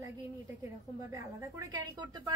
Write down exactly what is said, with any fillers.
লাগিয়ে নি এটাকে এরকম ভাবে আলাদা করে ক্যারি করতে পারো।